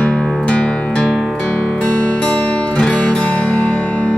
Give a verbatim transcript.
(no speech)